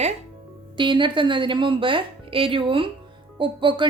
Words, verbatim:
തീ നിർത്തുന്നതിന് മുമ്പ് എരിവും ഉപ്പൊക്കെ